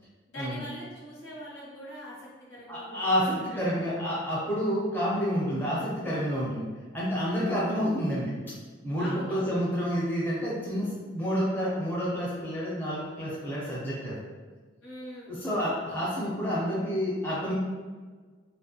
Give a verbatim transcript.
హ్మ్. దానివల్ల చూసే వాళ్ళకి గూడా ఆ ఆసక్తికరంగా ఉంటుంది. ఆసక్తికరంగా అ అప్పుడు కామెడీ ఉంటుంది. ఆసక్తికరంగా ఉంటుంది. అంటే అందరికి అర్థమవుతుందండి. మూడు అవును. చుక్కల సముద్రం ఇది ఇది అంటే చిన్న స్ మూడో త మూడో క్లాస్ పిల్లాడు, నాలుగో క్లాస్ పిల్లాడి సబ్జెక్ట్ అది. హ్మ్. సో, హాస్యం ఇప్పుడు అందరికి అర్థం